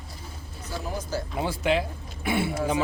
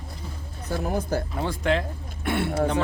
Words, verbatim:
Sir ನಮಸ್ತೆ. ನಮಸ್ತೆ. ನಮ್ಮ